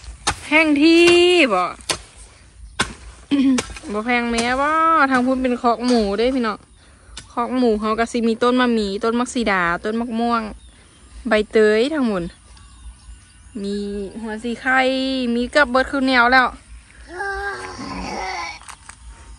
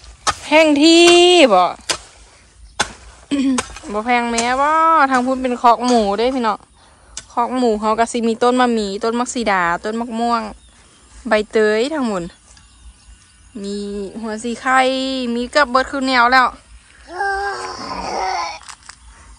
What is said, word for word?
แพงที่บ่บ่แพงแม้บ่ทางพุ่นเป็นคอกหมูได้พี่น้องคอกหมูเขาก็สิมีต้นมะหมี่ต้นมักซีดาต้นมะม่วงใบเตยทางหมุนมีหัวสีไข่มีกับเบิร์ดคือแนวแล้ว